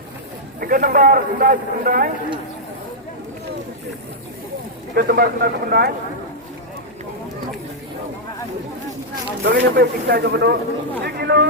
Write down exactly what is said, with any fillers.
Tiket lembar sudah dipindai. Tiket lembar sudah dipindai. Dongeng sampai siksa coba dulu. Kilo.